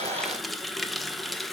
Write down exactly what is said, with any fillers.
(no speech)